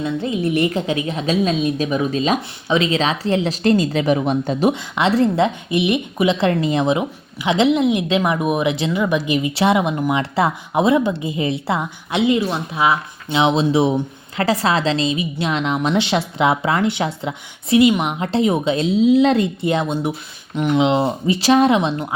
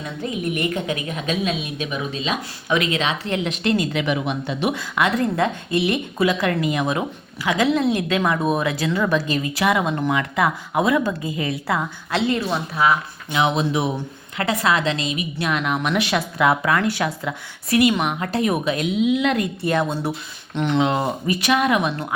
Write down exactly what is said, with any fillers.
ಏನಂದರೆ ಇಲ್ಲಿ ಲೇಖಕರಿಗೆ ಹಗಲಿನಲ್ಲಿ ನಿದ್ದೆ ಬರುವುದಿಲ್ಲ, ಅವರಿಗೆ ರಾತ್ರಿಯಲ್ಲಷ್ಟೇ ನಿದ್ರೆ ಬರುವಂಥದ್ದು. ಆದ್ದರಿಂದ ಇಲ್ಲಿ ಕುಲಕರ್ಣಿಯವರು ಹಗಲಿನಲ್ಲಿ ನಿದ್ದೆ ಮಾಡುವವರ ಜನರ ಬಗ್ಗೆ ವಿಚಾರವನ್ನು ಮಾಡ್ತಾ ಅವರ ಬಗ್ಗೆ ಹೇಳ್ತಾ ಅಲ್ಲಿರುವಂತಹ ಒಂದು ಹಠ ಸಾಧನೆ, ವಿಜ್ಞಾನ, ಮನಃಶಾಸ್ತ್ರ, ಪ್ರಾಣಿಶಾಸ್ತ್ರ, ಸಿನಿಮಾ, ಹಠಯೋಗ ಎಲ್ಲ ರೀತಿಯ ಒಂದು ವಿಚಾರವನ್ನು